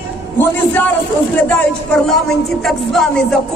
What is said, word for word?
Вони зараз розглядають в парламенті так званий закон